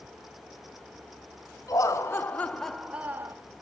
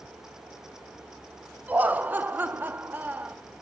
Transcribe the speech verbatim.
(no speech)